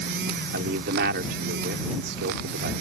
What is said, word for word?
I leave the matter to your wit and skillful device.